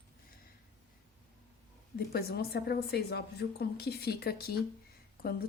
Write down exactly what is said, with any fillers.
Depois eu vou mostrar pra vocês, óbvio, como que fica aqui quando